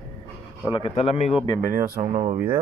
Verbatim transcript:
Hola, ¿qué tal amigos? Bienvenidos a un nuevo video.